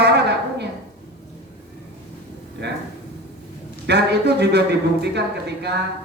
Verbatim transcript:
Suara nggak punya. Ya. Dan itu juga dibuktikan ketika